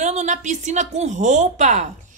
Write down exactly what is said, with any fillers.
na piscina com roupa.